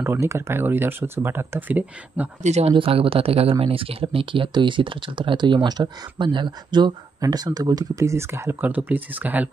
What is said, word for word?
Control नहीं कर पाएगा और इधर से भटकता फिरेगा। ये जवान दोस्त आगे बताते हैं कि अगर मैंने इसकी हेल्प नहीं किया तो इसी तरह चलता रहा तो ये मॉन्स्टर बन जाएगा। जो एंडरसन तो बोलती कि प्लीज़ इसका हेल्प कर दो, प्लीज़ इसका हेल्प